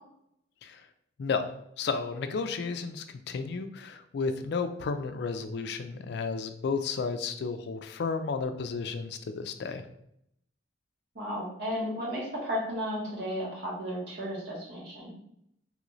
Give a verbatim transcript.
No. So negotiations continue with no permanent resolution as both sides still hold firm on their positions to this day. Wow. And what makes the Parthenon today a popular tourist destination?